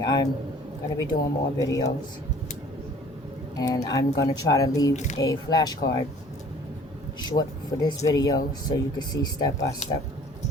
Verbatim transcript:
I'm going to be doing more videos, and I'm going to try to leave a flashcard short for this video so you can see step by step